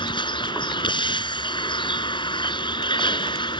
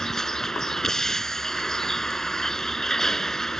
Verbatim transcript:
(no speech)